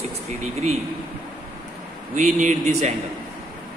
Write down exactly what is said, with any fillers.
sixty degree. We need this angle.